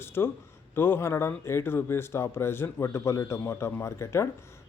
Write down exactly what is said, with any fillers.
to two hundred eighty rupees top price in Vaddupalli tomato marketed.